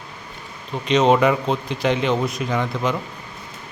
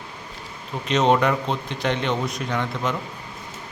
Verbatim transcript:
তো কেউ অর্ডার করতে চাইলে অবশ্যই জানাতে পারো।